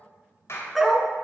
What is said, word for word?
(no speech)